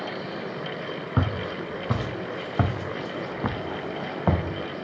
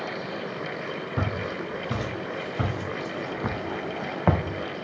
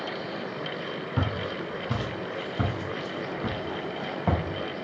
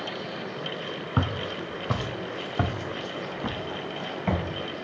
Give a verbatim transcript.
(no speech)